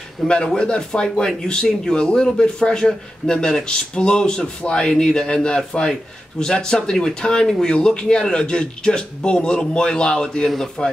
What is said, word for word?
No matter where that fight went, you seemed you were a little bit fresher, and then that explosive flying knee to end that fight. Was that something you were timing? Were you looking at it, or just, just boom, a little moilau at the end of the fight?